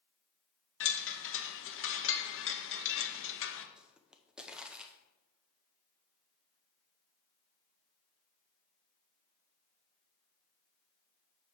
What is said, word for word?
(no speech)